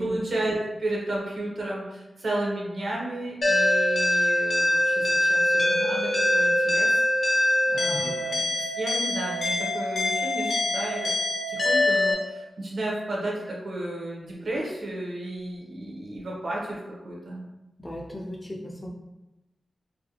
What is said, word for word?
получает перед компьютером целыми днями, и вообще зачем всё это надо, какой интерес. А, я не знаю, у меня такое ощущение, что да, я как тихонько начинаю впадать в такую депрессию и и в апатию в какую-то. Да, это звучит на самом